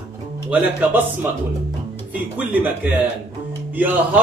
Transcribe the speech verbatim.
ولك بصمة في كل مكان يا